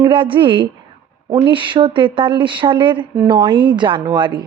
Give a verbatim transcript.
ইংরাজি উনিশশো তেতাল্লিশ সালের নয়ই জানুয়ারি।